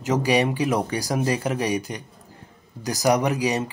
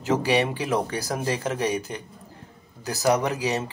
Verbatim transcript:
जो गेम की लोकेशन देकर गए थे, दिसावर गेम